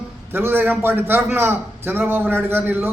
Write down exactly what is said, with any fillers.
Telugu Desam party తరఫున చంద్రబాబు నాయుడు గారిని